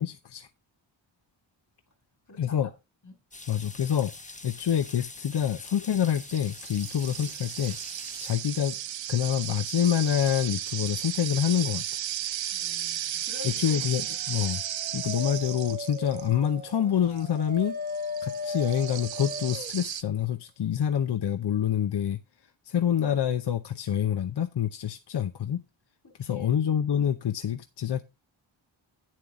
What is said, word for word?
그치, 그치. 그래서 맞아. 그래서 애초에 게스트가 선택을 할 때, 그 유튜버를 선택할 때 자기가 그나마 맞을 만한 유튜버를 선택을 하는 것 같아. 애초에 그게 어 그러니까 너 말대로 진짜 안만 처음 보는 사람이 같이 여행 가면 그것도 스트레스잖아. 솔직히 이 사람도 내가 모르는데 새로운 나라에서 같이 여행을 한다? 그럼 진짜 쉽지 않거든. 그래서 어느 정도는 그 제- 제작